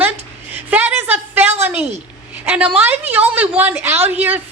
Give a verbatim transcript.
That is a felony. And am I the only one out here